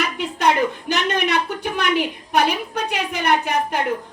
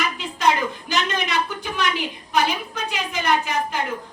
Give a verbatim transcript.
ప్రార్థిస్తాడు, నన్ను నా కుటుంబాన్ని ఫలింప చేసేలా చేస్తాడు.